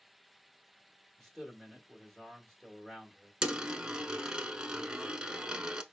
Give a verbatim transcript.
He stood a minute with his arms still around her.